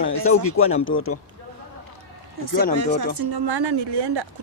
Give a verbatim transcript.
Sasa ukikuwa na mtoto. Ukiwa na mtoto. Sasa ndio maana nilienda